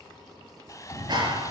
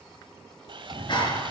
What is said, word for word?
(no speech)